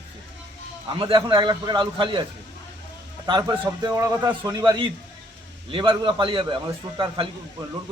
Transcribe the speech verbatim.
আমাদের এখন এক লাখ প্যাকেট আলু খালি আছে। তারপরে সবথেকে বড় কথা, শনিবার ঈদ, লেবারগুলো পালিয়ে যাবে, আমাদের স্টোরটা আর খালি লোড